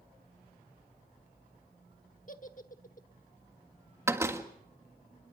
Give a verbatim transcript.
(no speech)